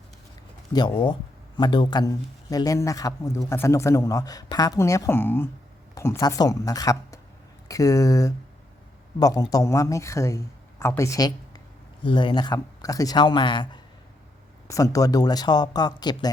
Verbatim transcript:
เดี๋ยวมาดูกันเล่นๆนะครับมาดูกันสนุกๆเนาะพระพวกนี้ผมผมสะสมนะครับคือบอกตรงๆว่าไม่เคยเอาไปเช็คเลยนะครับก็คือเช่ามาส่วนตัวดูแล้วชอบก็เก็บเลย